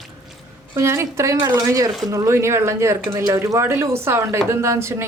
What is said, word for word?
അപ്പോൾ ഞാൻ ഇത്രയും വെള്ളമേ ചേർക്കുന്നുള്ളൂ, ഇനി വെള്ളം ചേർക്കുന്നില്ല. ഒരുപാട് ലൂസ് ആവണ്ട. ഇതെന്താണെന്ന് വെച്ചിട്ടുണ്ടെങ്കിൽ